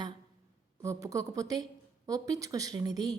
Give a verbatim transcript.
ఒప్పుకోకపోతే ఒప్పించుకో శ్రీనిధి.